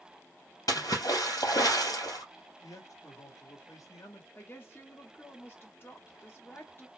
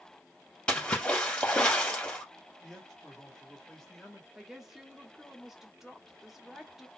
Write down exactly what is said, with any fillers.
The expert offer replaced the amateur. I guess your little girl must have dropped this racket.